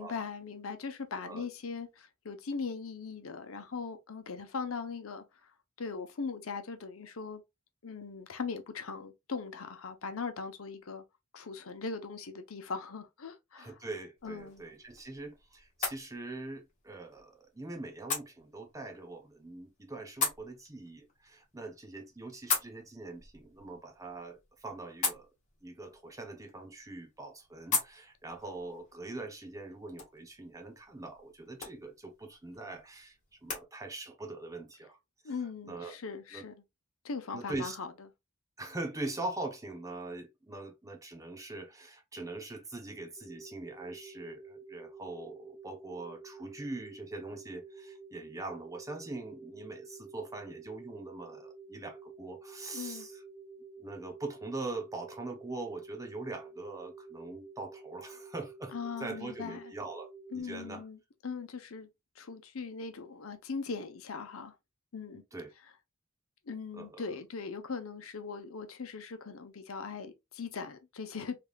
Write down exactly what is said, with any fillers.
明白明白，就是把那呃。些有纪念意义的，然后，呃，给它放到那个对，我父母家就等于说，嗯，他们也不常动它哈，把那儿当做一个储存这个东西的地方。对对嗯。对，这其实其实，呃，因为每样物品都带着我们一段生活的记忆，那这些尤其是这些纪念品，那么把它放到一个一个妥善的地方去保存，然后隔一段时间，如果你回去你还能看到，我觉得这个就不存在什么太舍不得的问题了。嗯，那是是，这个方法那那对消蛮好的。对消耗品呢，那那只能是只能是自己给自己心理暗示，然后包括厨具这些东西也一样的。我相信你每次做饭也就用那么一两个锅，嗯。那个不同的煲汤的锅，我觉得有两个可能到头儿了，啊，再多就没必明白。要了，你觉得呢？嗯，嗯，就是厨具那种，呃，精简一下儿哈，嗯。对。嗯，对呃对，有可能是我我确实是可能比较爱积攒这些